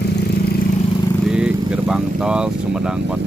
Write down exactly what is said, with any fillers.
di gerbang tol Sumedang Kota.